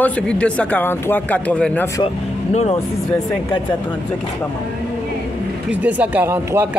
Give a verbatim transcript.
Depuis deux cent quarante-trois quatre-vingt-neuf quatre-vingt-six vingt-cinq quatre cent trente-deux qui se passe. Plus deux cent quarante-trois